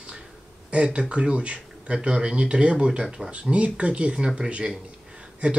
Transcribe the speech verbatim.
Это ключ, который не требует от вас никаких напряжений.